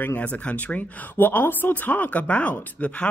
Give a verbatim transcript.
as a country. We'll also talk about the power